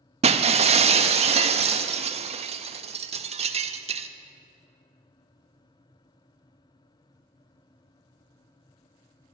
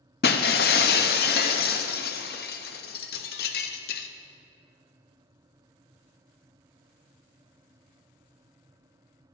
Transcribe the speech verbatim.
(no speech)